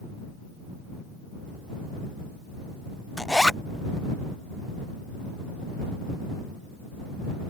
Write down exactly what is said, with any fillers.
(no speech)